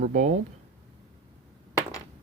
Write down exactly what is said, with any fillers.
bulb.